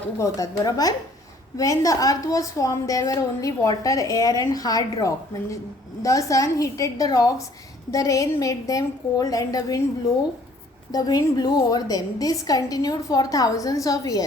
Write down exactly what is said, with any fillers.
उगवतात, बरोबर. When the earth was formed, there were only water, air and hard rock. म्हणजे the sun heated the rocks, the rain made them cold and the wind blew the wind blew over them. This continued for thousands of years.